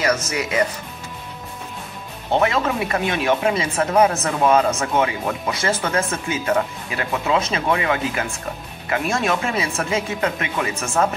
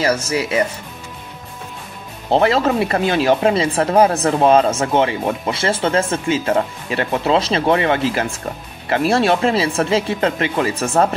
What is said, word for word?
Z F. Ovaj ogromni kamion je opremljen sa dva rezervoara za gorivo od po šesto deset litara jer je potrošnja goriva gigantska. Kamion je opremljen sa dve kiper prikolice,